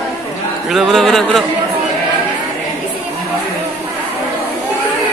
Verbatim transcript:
Udah, udah, udah, udah.